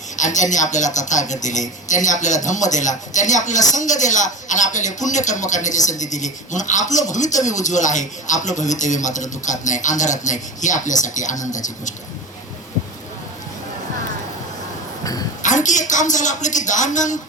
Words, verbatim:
आणि त्यांनी आपल्याला तथागत दिले, त्यांनी आपल्याला धम्म दिला, त्यांनी आपल्याला संघ दिला आणि आपल्याला पुण्यकर्म करण्याची संधी दिली. म्हणून आपलं भवितव्य उज्ज्वल आहे, आपलं भवितव्य मात्र दुःखात नाही, अंधारात नाही. ही आपल्यासाठी आनंदाची गोष्ट आहे. आणखी एक काम झालं आपलं की दानंत